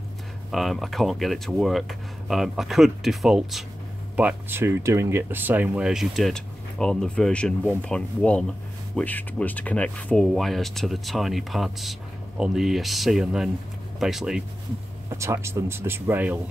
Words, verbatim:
um, I can't get it to work. Um, I could default back to doing it the same way as you did on the version one point one, which was to connect four wires to the tiny pads on the E S C and then basically attach them to this rail